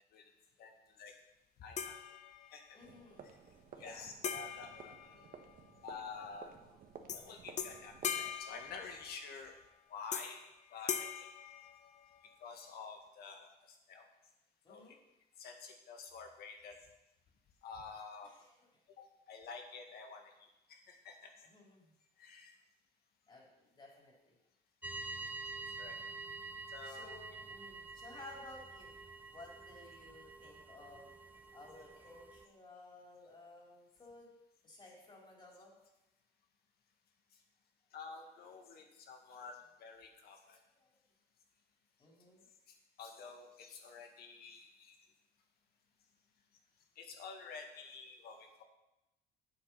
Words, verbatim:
will tend to like I know. Yes, uh, that one. Uh, that will give you an appetite. So I'm not really sure why, but I think because of the, the smell. So mm-hmm. it, it sends signals to our brain that uh, I like it, I want to eat. uh, definitely. That's right. So, so, so how about you? What do you think of our cultural uh, food aside from adobo? I'll go with somewhat very common. Mm-hmm. Although it's already, it's already what we call